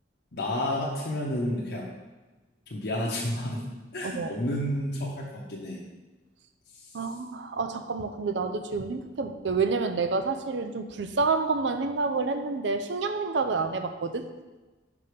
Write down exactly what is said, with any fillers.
나 같으면은 그냥 좀 미안하지만 어. 없는 척 할 것 같긴 해. 아, 아, 잠깐만. 근데 나도 지금 생각해볼게. 왜냐면 내가 사실은 좀 불쌍한 것만 생각을 했는데, 식량 생각은 안 해봤거든?